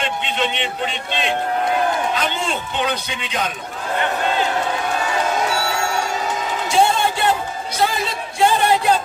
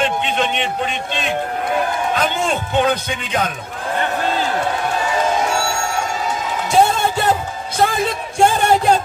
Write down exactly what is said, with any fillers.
Prisonniers politiques, amour pour le Sénégal. jërëjëf Jean-Luc jërëjëf